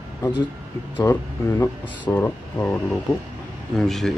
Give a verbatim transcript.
غادي نظهر هنا الصورة، ها هو اللوغو ام جي